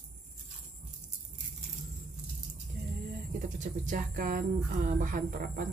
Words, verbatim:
Oke, kita pecah-pecahkan uh, bahan perapan